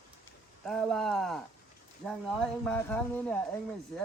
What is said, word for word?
แต่ว่าอย่างน้อยเองมาครั้งนี้เนี่ยเองไม่เสีย